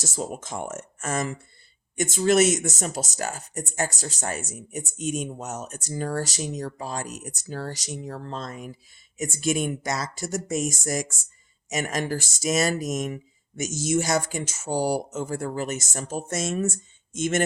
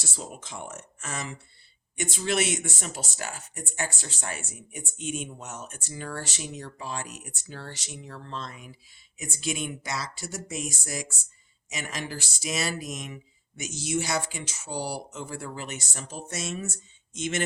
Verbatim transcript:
just what we'll call it. Um, it's really the simple stuff. It's exercising. It's eating well. It's nourishing your body. It's nourishing your mind. It's getting back to the basics and understanding that you have control over the really simple things, even if